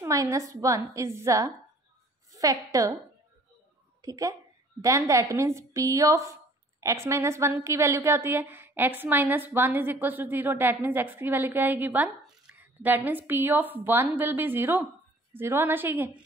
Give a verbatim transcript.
minus one is a factor, ठीक है, then that means P of x minus one की value क्या होती है, x minus one is equal to zero, that means x की value क्या आएगी one, that means P of one will be zero, zero आना चाहिए,